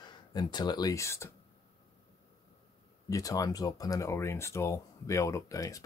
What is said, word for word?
until at least your time's up, and then it'll reinstall the old updates.